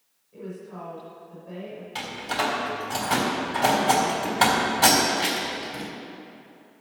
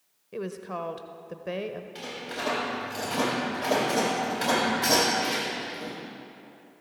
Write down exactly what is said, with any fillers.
It was called The Bay of